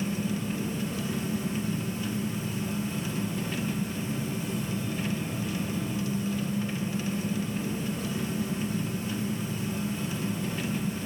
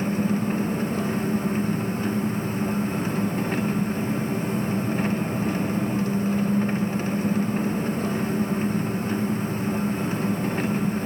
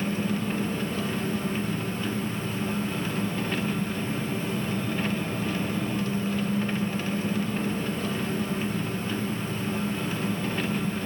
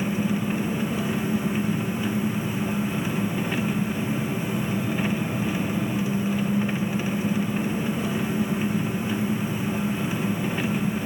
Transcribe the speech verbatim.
(no speech)